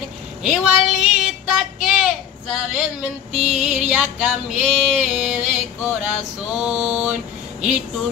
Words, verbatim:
Igualita que sabes mentir, ya cambié de corazón y tú